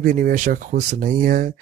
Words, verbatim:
भी निवेशक खुश नहीं है।